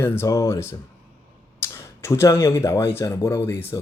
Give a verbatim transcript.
면서 그랬어요. 조장이 여기 나와 있잖아. 뭐라고 돼 있어?